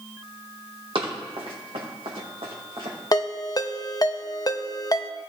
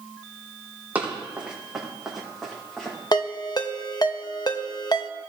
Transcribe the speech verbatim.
(no speech)